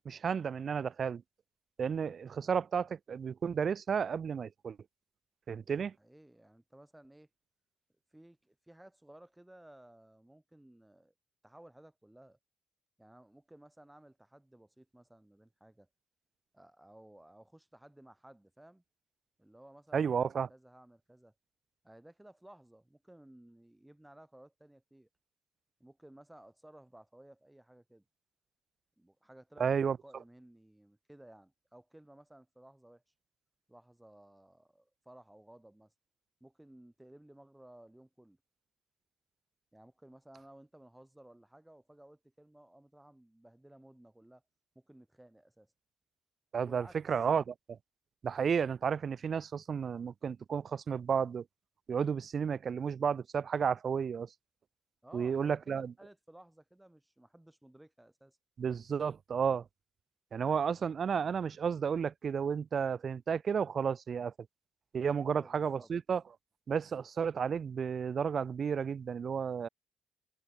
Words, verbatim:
مش هندم ان انا دخلت، لان الخساره بتاعتك بيكون دارسها قبل ما يدخلها. فهمتني؟ ايه يعني انت مثلا ايه، في في حاجات صغيره كده ممكن تحول حياتك كلها. يعني أنا ممكن مثلا اعمل تحدي بسيط مثلا ما بين حاجه، او او اخش تحدي مع حد، فاهم؟ اللي هو مثلا انا ايوه اه هعمل فاهم. كذا هعمل كذا. آه، ده كده في لحظه ممكن يبني عليها قرارات تانية كتير. ممكن مثلا اتصرف بعفويه في اي حاجه كده، حاجه طلعت ايوه تلقائي بالظبط. مني كده يعني، او كلمه مثلا في لحظه وحشه، لحظه فرح او غضب مثلا، ممكن تقلب لي مجرى اليوم كله. يعني ممكن مثلا انا وانت بنهزر ولا حاجه، وفجاه قلت كلمه قامت رايحه مبهدله مودنا كلها، ممكن نتخانق اساسا. ده, ده الفكره والعكس. اه ده, ده, ده حقيقه. ده انت عارف ان في ناس اصلا ممكن تكون خصم بعض ويقعدوا بالسنين ما يكلموش بعض بسبب حاجه عفويه اصلا، اه، ويقول حاجات لك كده لا. اتقالت في لحظه كده، مش محدش مدركها اساسا. بالظبط اه. يعني هو اصلا انا انا مش قصدي اقول لك كده وانت فهمتها كده وخلاص هي قفلت. هي مجرد اه حاجه بالظبط. بسيطه بس اثرت عليك بدرجه كبيره جدا، اللي هو